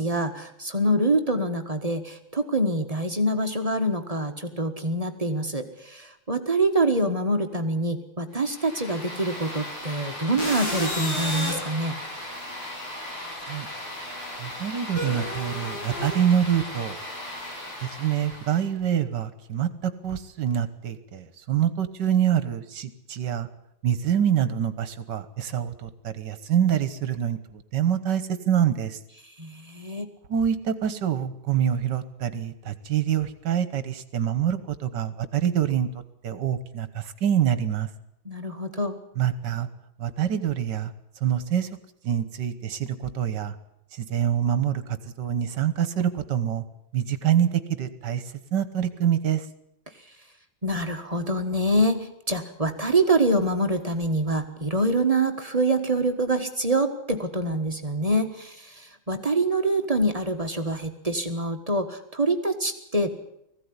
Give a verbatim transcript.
や、そのルートの中で特に大事な場所があるのかちょっと気になっています。渡り鳥を守るために私たちができることってどんな取り組みがありますかね？はい。渡り鳥が通る渡りのルート、はじめフライウェイは決まったコースになっていて、その途中にある湿地や湖などの場所が餌を取ったり休んだりするのにとても大切なんです。へえ、こういった場所をゴミを拾ったり、立ち入りを控えたりして守ることが渡り鳥にとって大きな助けになります。なるほど。また、渡り鳥やその生息地について知ることや、自然を守る活動に参加することも身近にできる大切な取り組みです。なるほどね。じゃあ、渡り鳥を守るためにはいろいろな工夫や協力が必要ってことなんですよね。渡りのルートにある場所が減ってしまうと、鳥たちって